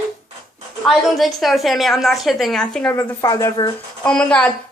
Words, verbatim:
I don't think so, Sammy. I'm not kidding. I think I'm gonna fall over. Oh my god.